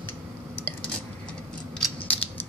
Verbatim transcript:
(no speech)